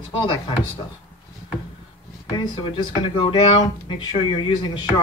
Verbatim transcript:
all that kind of stuff. Okay, so we're just going to go down, make sure you're using a sharp